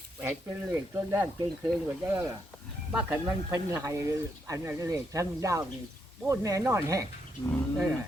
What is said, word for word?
แอบเป็นเลขตัวแรกเก่งเคยกว่าเด้อว่าขันมันพันไห้อันนั้นเลขทั้งดาวนี่โอ้แน่นอนแฮะเออ